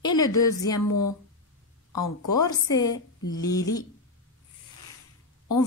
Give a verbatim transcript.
Et le deuxième mot encore, c'est Lily.